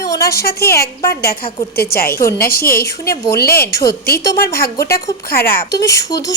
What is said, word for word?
ওনার সাথে একবার দেখা করতে চাই। সন্ন্যাসী এই শুনে বললেন, সত্যি তোমার ভাগ্যটা খুব খারাপ, তুমি শুধু